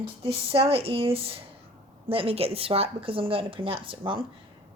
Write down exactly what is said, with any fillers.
This seller is, let me get this right because I'm going to pronounce it wrong,